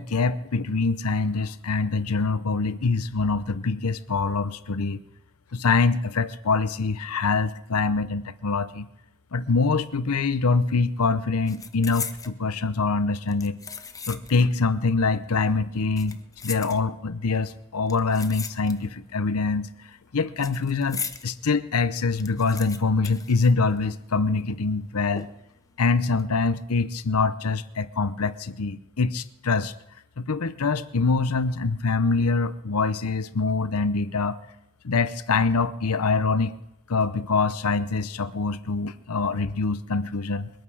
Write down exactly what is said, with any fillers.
gap between scientists and the general public is one of the biggest problems today. So science affects policy, health, climate, and technology, but most people don't feel confident enough to question or understand it. So take something like climate change. There all there's overwhelming scientific evidence, yet confusion still exists because the information isn't always communicating well, and sometimes it's not just a complexity, it's trust. So people trust emotions and familiar voices more than data. So that's kind of ironic, uh, because science is supposed to uh, reduce confusion.